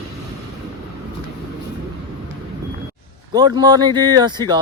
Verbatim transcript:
good morning ਜੀ, ਸਤਿ ਸ਼੍ਰੀ ਅਕਾਲ